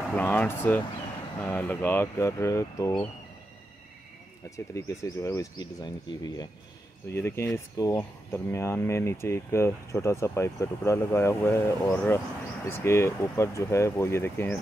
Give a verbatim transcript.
Plants लगा कर तो अच्छे तरीके से जो है वो इसकी डिज़ाइन की हुई है। तो ये देखें, इसको दरमियान में नीचे एक छोटा सा पाइप का टुकड़ा लगाया हुआ है और इसके ऊपर जो है वो ये देखें